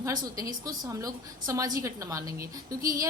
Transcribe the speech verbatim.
घर सोते हैं, इसको हम लोग सामाजिक घटना मानेंगे, क्योंकि ये